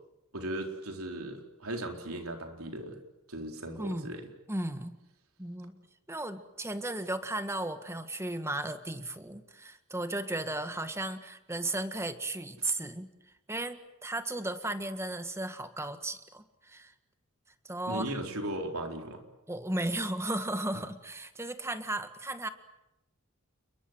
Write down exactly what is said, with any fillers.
我觉得就是还是想体验一下当地的就是生活之类嗯的。嗯嗯，因为我前阵子就看到我朋友去马尔地夫，我就觉得好像人生可以去一次，因为他住的饭店真的是好高级哦。然后你有去过马尔地夫吗？我我没有，就是看他看他